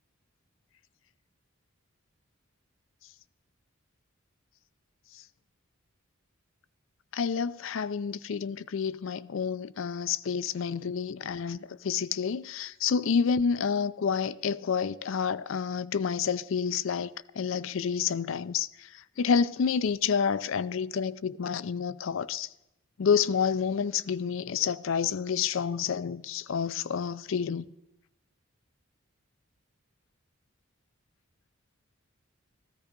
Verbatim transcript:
I love having the freedom to create my own uh, space mentally and physically. So even uh, quiet, a quiet hour uh, to myself feels like a luxury sometimes. It helps me recharge and reconnect with my inner thoughts. Those small moments give me a surprisingly strong sense of uh, freedom.